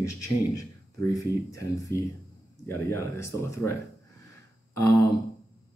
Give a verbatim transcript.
things change, three feet, ten feet, yada, yada, they're still a threat. Um,